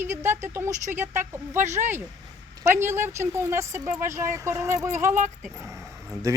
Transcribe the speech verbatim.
віддати, тому що я так вважаю. Пані Левченко у нас себе вважає королевою галактики.